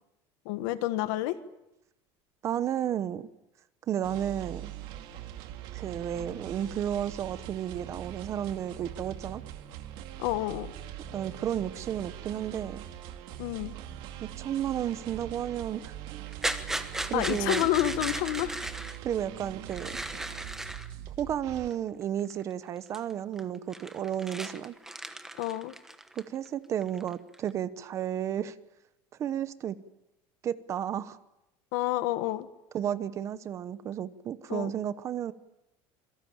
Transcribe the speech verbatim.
어, 왜 넌 나갈래? 나는, 근데 나는 그 왜 인플루언서가 되기 위해 나오는 사람들도 있다고 했잖아? 어, 어, 어. 나는 그런 욕심은 없긴 한데, 음. 이천만 원 준다고 하면, 아, 그리고, 이천만 원은 좀 쳤나? 그리고 약간 그, 호감 이미지를 잘 쌓으면, 물론 그것도 어려운 일이지만, 어, 그렇게 했을 때 뭔가 되게 잘 풀릴 수도 있겠다. 아, 어, 어, 도박이긴 하지만, 그래서 그- 그런 어. 생각하면